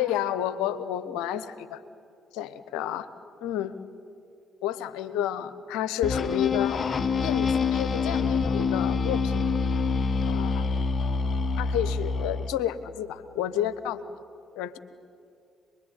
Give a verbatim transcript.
对呀，我我我我来想一个，这个，嗯，我想了一个，它是属于一个电子配件的一个物品，它可以是呃就两个字吧，我直接告诉你，就是